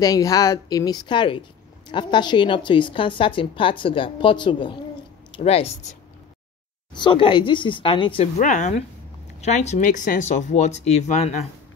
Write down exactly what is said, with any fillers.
Then you had a miscarriage. After showing up to his concert in Portugal, Portugal, rest. So guys, this is Anita Brown trying to make sense of what Ivana